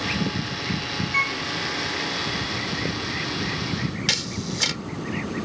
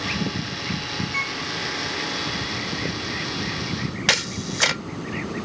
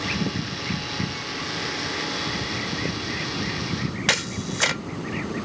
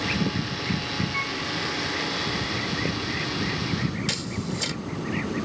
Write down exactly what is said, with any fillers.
(no speech)